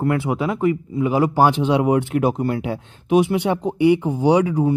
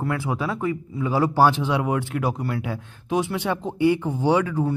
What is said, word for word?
documents होता है ना, कोई लगा लो पाँच हज़ार वर्ड्स की डॉक्यूमेंट है, तो उसमें से आपको एक वर्ड ढूंढ